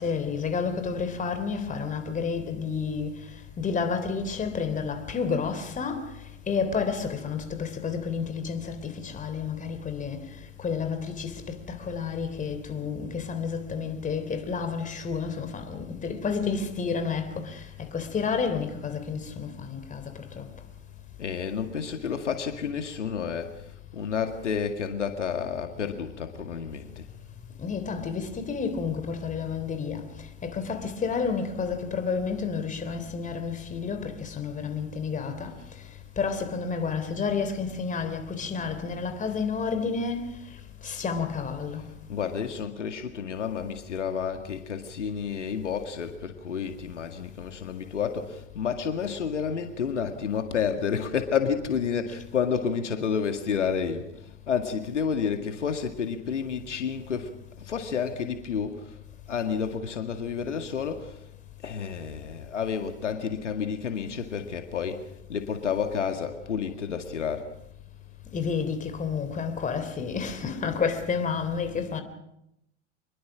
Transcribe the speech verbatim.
Il regalo che dovrei farmi è fare un upgrade di, di lavatrice, prenderla più grossa, e poi adesso che fanno tutte queste cose con l'intelligenza artificiale, magari quelle, quelle lavatrici spettacolari che, tu, che sanno esattamente, che lavano e asciugano, insomma fanno, te, quasi te li stirano, ecco. Ecco, stirare è l'unica cosa che nessuno fa in casa purtroppo. E non penso che lo faccia più nessuno, è un'arte che è andata perduta probabilmente. Intanto i vestiti devi comunque portare in lavanderia. Ecco, infatti stirare è l'unica cosa che probabilmente non riuscirò a insegnare a mio figlio perché sono veramente negata. Però secondo me, guarda, se già riesco a insegnargli a cucinare, a tenere la casa in ordine, siamo a cavallo. Guarda, io sono cresciuto, mia mamma mi stirava anche i calzini e i boxer, per cui ti immagini come sono abituato, ma ci ho messo veramente un attimo a perdere quell'abitudine quando ho cominciato a dover stirare io. Anzi, ti devo dire che forse per i primi cinque, forse anche di più, anni dopo che sono andato a vivere da solo, eh, avevo tanti ricambi di camicie perché poi le portavo a casa pulite da stirare. E vedi che comunque ancora sì, a queste mamme che fanno